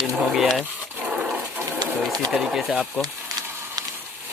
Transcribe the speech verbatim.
हो गया है। तो इसी तरीके से आपको